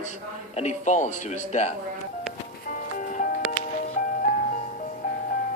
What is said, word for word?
and he falls to his death.